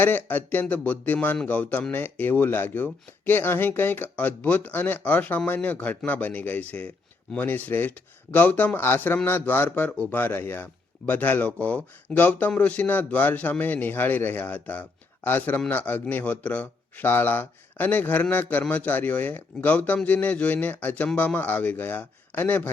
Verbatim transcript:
ત્યારે અત્યંત બુદ્ધિમાન ગૌતમને એવું લાગ્યું કે અહીં કંઈક અદ્ભુત અને અસામાન્ય ઘટના બની ગઈ છે. મુનિશ્રેષ્ઠ ગૌતમ આશ્રમના દ્વાર પર ઊભા રહ્યા. બધા લોકો ગૌતમ ઋષિના દ્વાર સામે નિહાળી રહ્યા હતા. આશ્રમના અગ્નિહોત્ર, શાળા અને ઘરના કર્મચારીઓએ ગૌતમજીને જોઈને અચંબામાં આવી ગયા અને